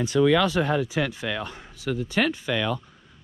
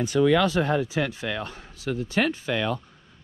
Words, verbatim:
And so we also had a tent fail. So the tent fail